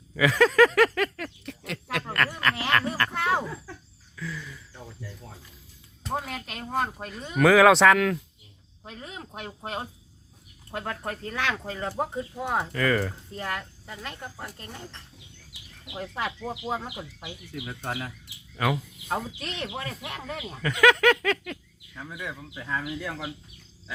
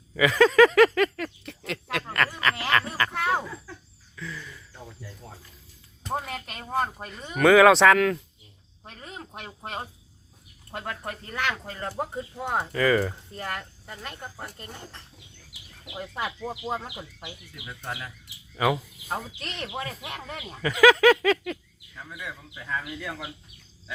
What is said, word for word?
จักลืมแม่ลืมข้าวเจ้าใจห้อนบ่แม่ใจห้อนข่อยลืมมือเราสั่นข่อยลืมข่อยข่อยเอาข่อยบัดข่อยสีล่างข่อยหลอดบ่ขึ้นพ่อเออเสียสั่นไหนก็ปานเก่งไหนข่อยฟาดปัวปัวมันก็ไปสิบตอนนะเอาเอาจี้บ่ได้แพงเด้อเนี่ยทำไม่ได้ผมไปหามีเรื่องก่อน